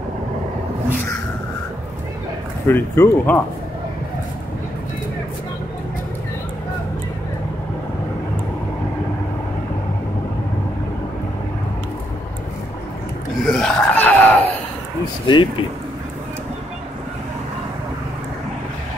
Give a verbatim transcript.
Pretty cool, huh? He's sleepy.